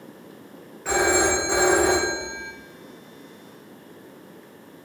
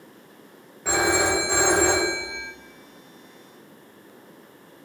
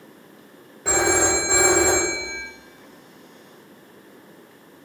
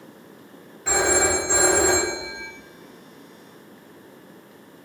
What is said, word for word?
(no speech)